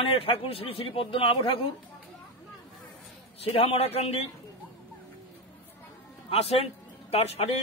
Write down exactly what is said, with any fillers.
ঠাকুর শ্রী শ্রী পদ্মনাভ ঠাকুর সিধামরাকান্দি আসেন তার সাড়ে